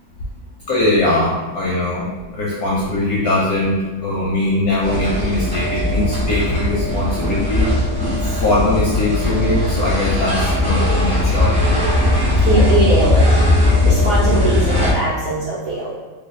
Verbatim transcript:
Uh, yeah, uh, you know, responsibility doesn't uh, mean never making mistake. It means taking responsibility for the mistakes you make. So I guess that's uh, in short. Couldn't agree there more. Responsibility isn't the absence of fail.